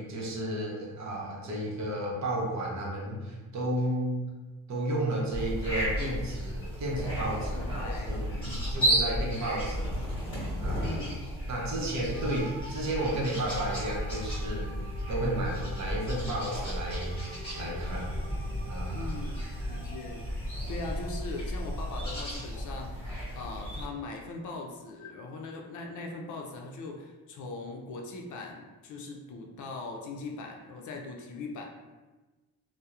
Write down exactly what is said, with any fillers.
就是啊、这一个报馆他们都都用了这一个电子电子报纸啊，就不再订报纸啊。那之前对，之前我跟你爸爸一样，都是都会买买一份报纸来来看啊。对啊，就是像我爸爸的话，基本上啊、他买一份报纸，然后那个那那份报纸啊，就从国际版就是读到经济版，然后再读体育版。